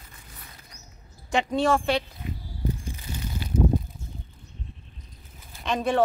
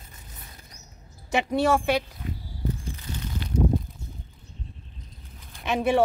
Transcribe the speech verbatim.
chutney of it, and will